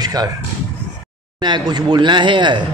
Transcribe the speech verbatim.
नमस्कार। कुछ बोलना है?